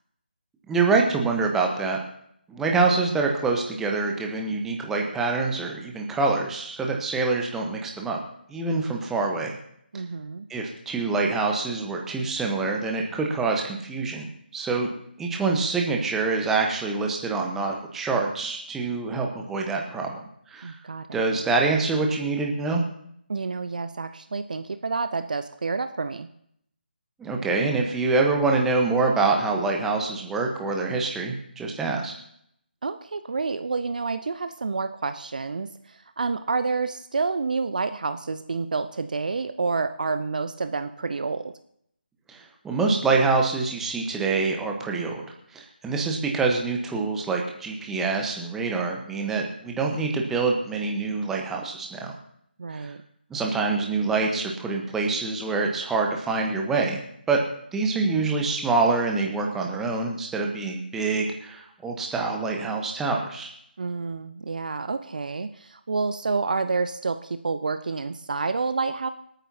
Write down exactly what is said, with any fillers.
You're right to wonder about that. Lighthouses that are close together are given unique light patterns or even colors so that sailors don't mix them up, even from far away. Hmm. If two lighthouses were too similar, then it could cause confusion. So each one's signature is actually listed on nautical charts to help avoid that problem. Oh, got it. Does that answer what you needed to know? You know, yes, actually, thank you for that. That does clear it up for me. Okay, and if you ever want to know more about how lighthouses work or their history, just ask. Okay, great. Well, you know, I do have some more questions. Um, are there still new lighthouses being built today, or are most of them pretty old? Well, most lighthouses you see today are pretty old. And this is because new tools like G P S and radar mean that we don't need to build many new lighthouses now. Right. Sometimes new lights are put in places where it's hard to find your way, but these are usually smaller and they work on their own instead of being big, old style lighthouse towers. Mm, yeah, okay. Well, so are there still people working inside old lighthouses?